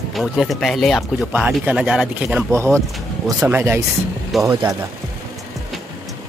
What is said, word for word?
पहुंचने से पहले आपको जो पहाड़ी का नज़ारा दिखेगा ना, बहुत औसम है गाइस, बहुत ज़्यादा।